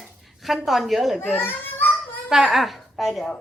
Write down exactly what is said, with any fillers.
ขั้นตอนเยอะเหลือเกินไปอ่ะไปเดี๋ยว